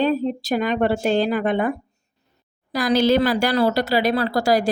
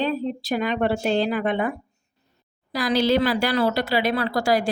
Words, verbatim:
ಹಿಟ್ಟು ಚೆನ್ನಾಗಿ ಬರುತ್ತೆ, ಏನಾಗಲ್ಲ. ನಾನಿಲ್ಲಿ ಮಧ್ಯಾಹ್ನ ಊಟಕ್ಕೆ ರೆಡಿ ಮಾಡ್ಕೊತಾ ಇದ್ದೀನಿ.